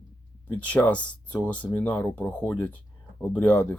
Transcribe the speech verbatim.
під час цього семінару проходять обряди